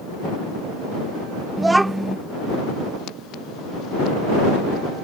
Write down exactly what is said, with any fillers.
Yes.